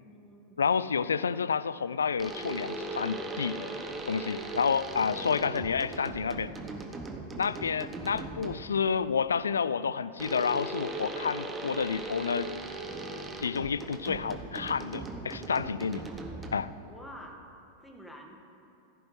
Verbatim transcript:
然后有些甚至它是红到有不了般的地东西。然后啊，说一个这里 X 三井那边，那边那部是我到现在我都很记得，然后是我看过的里头呢，其中一部最好看的 X 三井电影啊。